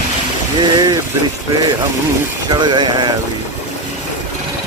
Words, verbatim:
ये ब्रिज पे हम चढ़ गए हैं अभी।